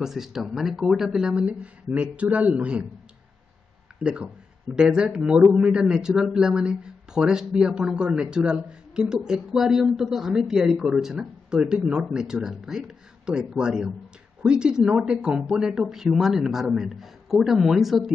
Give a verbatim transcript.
ecosystem माने कोटा पिला माने नेचुरल नुहे देखो डेजर्ट मरुभूमिटा नेचुरल पिला माने फॉरेस्ट भी आपनकर नेचुरल किंतु एक्वारियम तो तो आमे तैयारी करू छ ना तो it is not natural right तो aquarium which is not a component of human environment Kota Manish